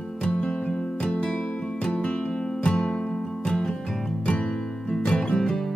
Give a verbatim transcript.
(no speech)